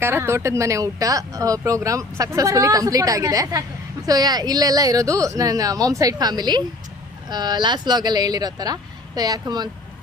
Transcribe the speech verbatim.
ಕಾರ ತೋಟದ ಮನೆ ಊಟ ಪ್ರೋಗ್ರಾಮ್ ಸಕ್ಸಸ್ಫುಲಿ ಕಂಪ್ಲೀಟ್ ಆಗಿದೆ. ಸೊ ಯಾ ಇಲ್ಲೆಲ್ಲ ಇರೋದು ನನ್ನ ಮಾಮ್ ಸೈಡ್ ಫ್ಯಾಮಿಲಿ, ಲಾಸ್ಟ್ ವ್ಲಾಗಲ್ಲಿ ಹೇಳಿರೋ ಥರ. ಸೊ ಯಾಕಮ್ಮ